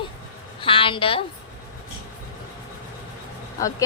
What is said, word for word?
Hand. Okay,